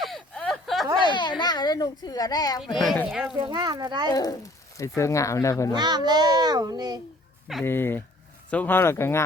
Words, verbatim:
เฮ้ยหน้าเลยหนุ่มเสือแล้วเสืองามแล้วได้ไอเสืองามแล้วเพิ่นว่างามแล้วนี่ดีซุปเฮาแล้วก็งาม